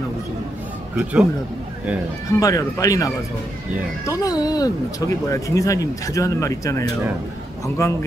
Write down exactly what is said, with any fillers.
그렇죠? 조금이라도 예. 한 발이라도 빨리 나가서 예. 또는 저기 뭐야 김이사님 자주 하는 말 있잖아요. 예. 관광